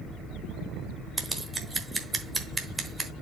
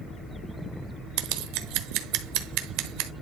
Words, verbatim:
(no speech)